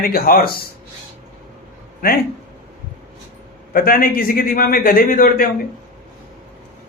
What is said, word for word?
यानी कि हॉर्स नहीं, पता नहीं किसी के दिमाग में गधे भी दौड़ते होंगे।